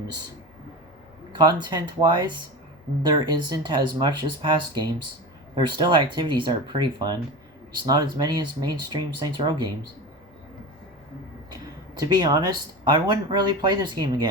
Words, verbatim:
Content-wise, there isn't as much as past games. There are still activities that are pretty fun, just not as many as mainstream Saints Row games. To be honest, I wouldn't really play this game again.